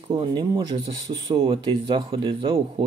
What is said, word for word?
не може застосовувати заходи заохочення